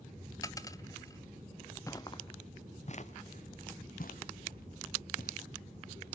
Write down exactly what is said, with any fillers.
(no speech)